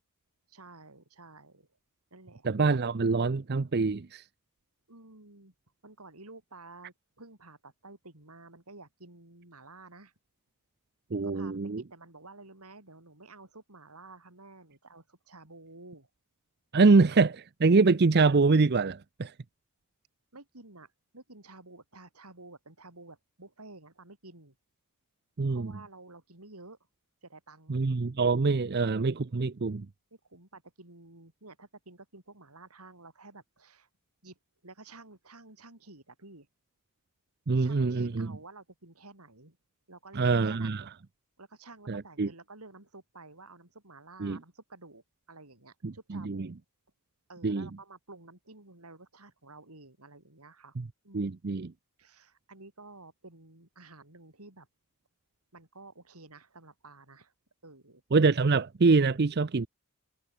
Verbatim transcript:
ใช่ใช่นั่นแหละแต่บ้านเรามันร้อนทั้งปีอืมวันก่อนอีลูกปลาเพิ่งผ่าตัดไส้ติ่งมามันก็อยากกินหม่าล่านะโอ้ก็พามันไปกินแต่มันบอกว่าอะไรรู้ไหมเดี๋ยวหนูไม่เอาซุปหม่าล่าค่ะแม่หนูจะเอาซุปชาบูอันอย่างนี้ไปกินชาบูไม่ดีกว่าเหรอไม่กินอ่ะไม่กินชาบูแบบชาชาบูแบบเป็นชาบูแบบบุฟเฟ่ต์อย่างนั้นปาไม่กินอืมเพราะว่าเราเรากินไม่เยอะเสียดายตังค์อืมอ๋อไม่เออไม่คุ้มไม่คุ้มไม่คุ้มปาจะกินเนี่ยถ้าจะกินก็กินพวกหม่าล่าทั่งเราแค่แบบหยิบแล้วก็ช่างช่างช่างขีดอ่ะพี่ อืมช่างขีดอืมอืมอืมเอาว่าเราจะกินแค่ไหนเราก็เออเลือกแค่นั้นเออแล้วก็ช่างแล้วก็จ่ายเออดีเงินแล้วก็เลือกน้ำซุปไปว่าเอาน้ำซุปหม่าล่าดีน้ำซุปกระดูกอะไรอย่างเงี้ยชุบชาดีบูเออดีแล้วเราก็มาปรุงน้ำจิ้มในรสชาติของเราเองอะไรอย่างเงี้ยค่ะอืดีมดีอันนี้ก็เป็นอาหารหนึ่งที่แบบมันก็โอเคนะสำหรับปานะเออโอ้ยแต่สำหรับพี่นะพี่ชอบกิน